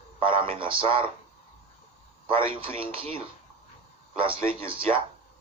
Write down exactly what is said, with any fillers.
para amenazar, para infringir las leyes ya